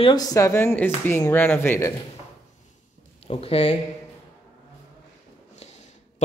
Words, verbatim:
three oh seven is being renovated. Okay?